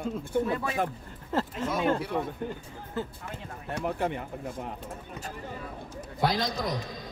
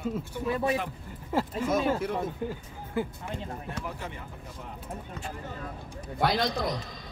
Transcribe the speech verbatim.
May bawit. Final throw.